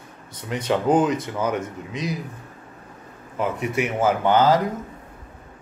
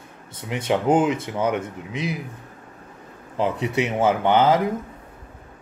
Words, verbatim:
principalmente à noite, na hora de dormir. Ó, aqui tem um armário.